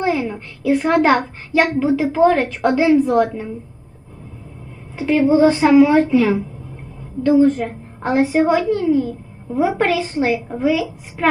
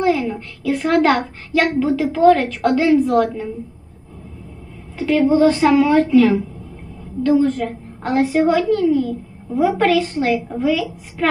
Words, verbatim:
і згадав, як бути поруч один з одним. Тобі було самотньо? Дуже, але сьогодні ні. Ви прийшли, ви справді.